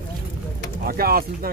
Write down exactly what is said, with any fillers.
Aka aslında